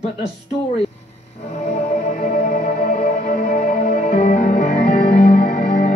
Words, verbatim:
But the story...